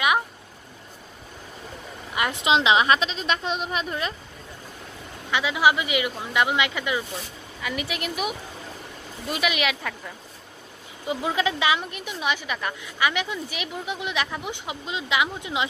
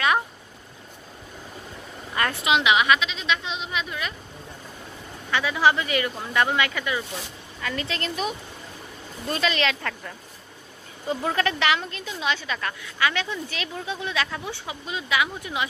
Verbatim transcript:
আর stone দেওয়া। হাতাটা যদি দেখা যাবে ভাই ধরে, হাতাটা হবে যে এরকম ডাবল মাইক হাতার উপর, আর নিচে কিন্তু দুইটা লেয়ার থাকবে। তো বোরকাটার দামও কিন্তু নয়শো টাকা। আমি এখন যে বোরকাগুলো দেখাবো সবগুলোর দাম হচ্ছে নয়শো